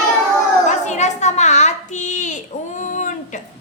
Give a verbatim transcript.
પછી રસ્તામાં હાથી, ઊંટ